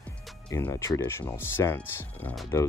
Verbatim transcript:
in the traditional sense. Uh, those